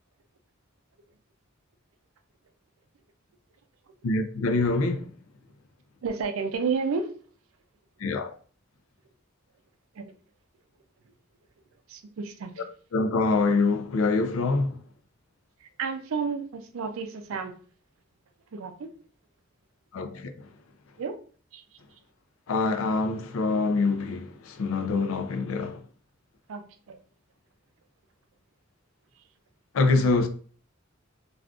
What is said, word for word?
Yeah. Can you hear me? Yes, I can. Can you hear me? Yeah. Okay. So please start. Priyanka, how are you? Where are you from? I'm from Northeast Assam. Guwahati. Okay. You? I am from U P, it's northern of India. Okay. Okay, so